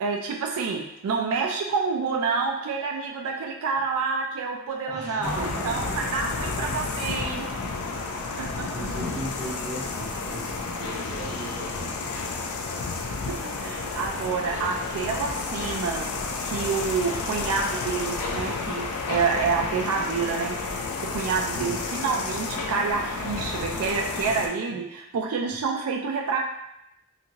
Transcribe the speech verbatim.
É tipo assim, não mexe com o Gu não, que ele é amigo daquele cara lá, que é o poderosão. Então vai dar ruim pra você, hein? Agora, aquela cena que o cunhado dele, né, que é, é a derradeira, né? O cunhado dele finalmente cai a ficha, que era, que era ele, porque eles tinham feito o retrato